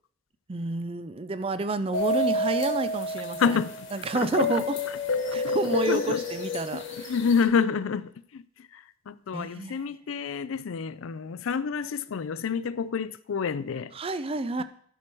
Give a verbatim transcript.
うーん、でもあれは登るに入らないかもしれません。なんかあの、思い起こしてみたら。あとはヨセええ。ミテですね。あの、サンフランシスコのヨセミテ国立公園ではいはいはい。